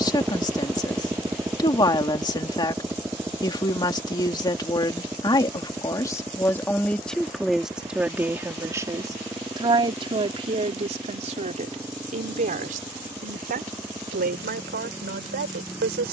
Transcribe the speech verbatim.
circumstances, to violence in fact, if we must use that word. I, of course, was only too pleased to obey her wishes, tried to appear disconcerted, embarrassed, in fact, played my part not badly. It was a